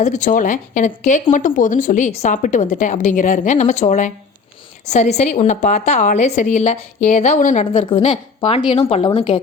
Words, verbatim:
அதுக்கு சோழன் எனக்கு கேக் மட்டும் போதுன்னு சொல்லி சாப்பிட்டு வந்துட்டேன் அப்படிங்கிறாருங்க நம்ம சோழன். சரி சரி உன்னை பார்த்தா ஆளே சரியில்லை, ஏதோ ஒன்று நடந்திருக்குதுன்னு பாண்டியனும் பல்லவனும் கேட்க